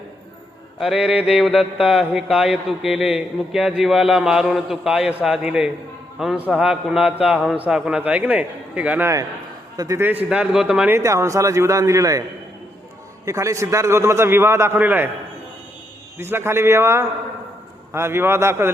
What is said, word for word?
अरे रे देवदत्ता, हे काय तू केले? मुक्या जीवाला मारून तू काय साधिले? हंस हा कुणाचा, हंस हा कुणाचा, आहे की नाही? हे गाणं आहे. तर तिथे सिद्धार्थ गौतमाने त्या हंसाला जीवदान दिलेलं आहे. हे खाली सिद्धार्थ गौतमाचा विवाह दाखवलेला आहे. दिसला खाली विवाह? हा विवाह दाखव